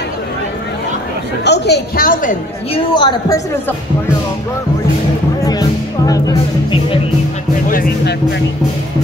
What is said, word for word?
Okay, Calvin, you are the person who's... one thirty-five thirty.